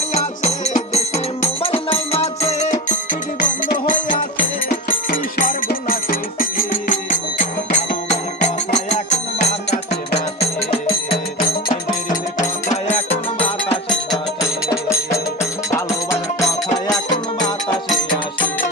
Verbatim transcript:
আছে দেশে মোবাইল নাই মাঝে টিভি বন্ধ হয়ে আছে কি সর্বনাশ হয়েছে কথা এখন বাতাসে বাজে প্রেমের কথা এখন বাতাসে বাজে ভালোবাসার কথা এখন বাতাসে আসে।